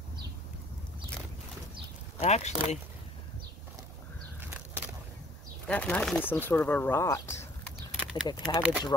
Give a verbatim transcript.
Actually, that might be some sort of a rot, like a cabbage rot.